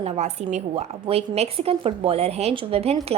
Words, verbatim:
नवासी में हुआ। वो एक मैक्सिकन फुटबॉलर हैं जो विभिन्न